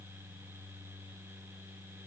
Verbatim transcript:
(no speech)